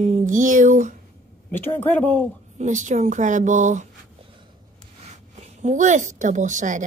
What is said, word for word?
You. Mister Incredible. Mister Incredible. With double-sided.